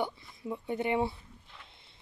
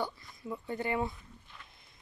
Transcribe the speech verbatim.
boh, vedremo.